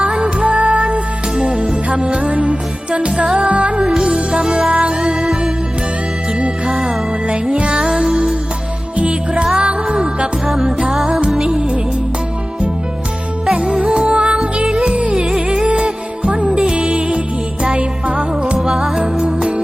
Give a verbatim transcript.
เพลินมุ่งทำเงินจนเกินกำลังกินข้าวและยังอีกครั้งกับคำถามนี้เป็นห่วงอีหลีคนดีที่ใจเฝ้าหวัง